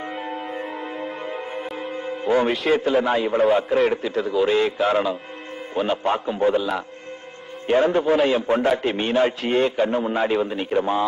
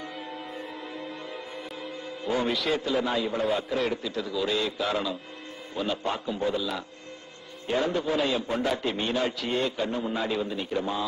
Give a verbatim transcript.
உன் விஷயத்துல நான் இவ்வளவு அக்கறை எடுத்துட்டதுக்கு ஒரே காரணம், உன்னை பார்க்கும் போதெல்லாம் இறந்து போன என் பொண்டாட்டி மீனாட்சியே கண்ணு முன்னாடி வந்து நிக்கிற